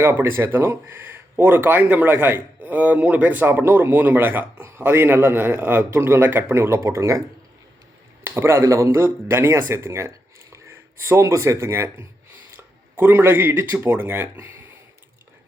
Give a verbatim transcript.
மிளகாப்பொடி சேர்த்தணும். ஒரு காய்ந்த மிளகாய் மூணு பேர் சாப்பிட்ணும், ஒரு மூணு மிளகாய் அதையும் நல்லா துண்டு நல்லா கட் பண்ணி உள்ளே போட்டுருங்க. அப்புறம் அதில் வந்து தனியா சேர்த்துங்க, சோம்பு சேர்த்துங்க, குறுமிளகு இடித்து போடுங்க.